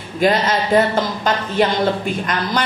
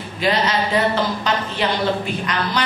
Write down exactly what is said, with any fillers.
Gak ada tempat yang lebih aman